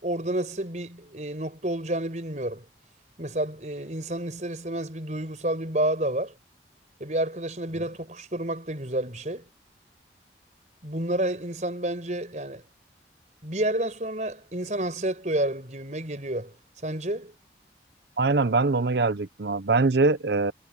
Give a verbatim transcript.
Orada nasıl bir e, nokta olacağını bilmiyorum. Mesela e, insanın ister istemez bir duygusal bir bağı da var. E, bir arkadaşına bira tokuşturmak da güzel bir şey. Bunlara insan bence yani bir yerden sonra insan hasret duyar gibime geliyor. Sence? Aynen ben de ona gelecektim abi. Bence